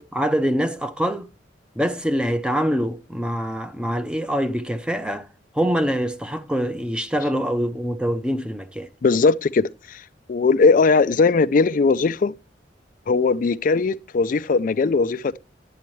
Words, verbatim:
عدد الناس اقل، بس اللي هيتعاملوا مع مع الاي اي بكفاءة هم اللي هيستحقوا يشتغلوا او يبقوا متواجدين في المكان. بالظبط كده. والاي اي زي ما بيلغي وظيفه، هو بيكريت وظيفه، مجال لوظيفه